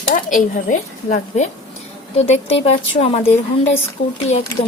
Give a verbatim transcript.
এইভাবে লাগবে। তো দেখতেই পাচ্ছ আমাদের হোন্ডা স্কুটি একদম